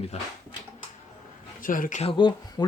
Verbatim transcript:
자, 이렇게 하고